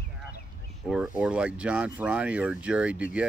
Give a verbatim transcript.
or or like John Ferrani or Jerry Duguay.